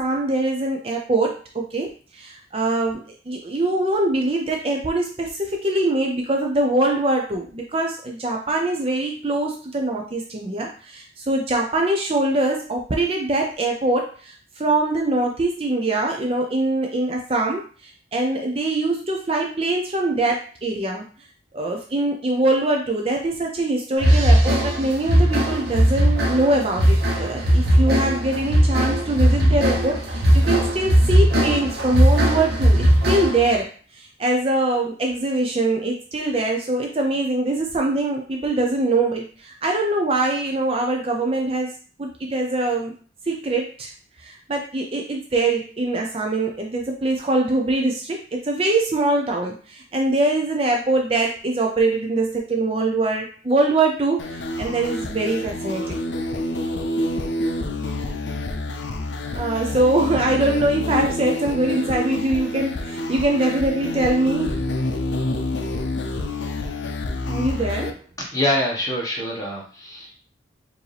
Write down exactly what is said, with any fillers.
Assam, there is an airport, okay. Uh, you, you won't believe that airport is specifically made because of the World War Two, because Japan is very close to the Northeast India. So Japanese soldiers operated that airport from the Northeast India, you know, in, in Assam, and they used to fly planes from that area. Uh, in, in World War Two, that is such a historical airport that many of the people doesn't know about it. Uh, if you have get any chance to visit their airport, you can still see planes from World War Two. It's still there as a exhibition. It's still there, so it's amazing. This is something people doesn't know, but I don't know why, you know, our government has put it as a secret. But it, it, it's there in Assam. In, there's a place called Dhubri district. It's a very small town, and there is an airport that is operated in the Second World War, World War Two, and that is very fascinating. Uh, so I don't know if I have shared some good insight with you. You can, you can definitely tell me. Are you there? Yeah, yeah, sure, sure. Uh,